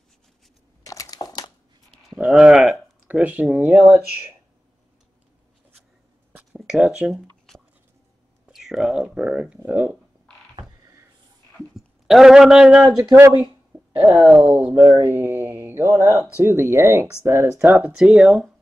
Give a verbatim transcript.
All right, Christian Yelich, McCutchen, Strasburg. Oh, out of one ninety-nine, Jacoby Ellsbury going out to the Yanks. That is Tapatio.